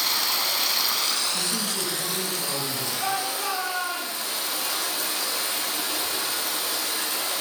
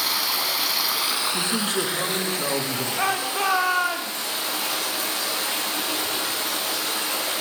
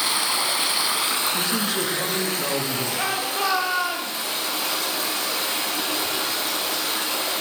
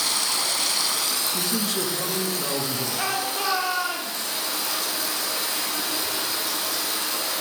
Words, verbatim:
He seems to have come in over the